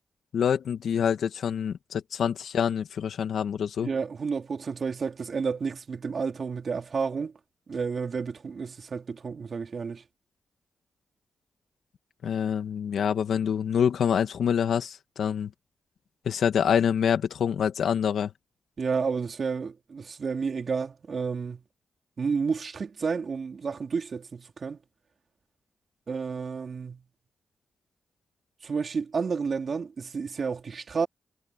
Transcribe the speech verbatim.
Leuten, die halt jetzt schon seit zwanzig Jahren den Führerschein haben oder so. Ja, hundert Prozent, weil ich sage, das ändert nichts mit dem Alter und mit der Erfahrung. Wer, wer betrunken ist, ist halt betrunken, sage ich ehrlich. Ähm, ja, aber wenn du null Komma eins Promille hast, dann ist ja der eine mehr betrunken als der andere. Ja, aber das wäre das wär mir egal. Ähm, m- muss strikt sein, um Sachen durchsetzen zu können. Ähm, Zum Beispiel in anderen Ländern ist, ist ja auch die Strafe.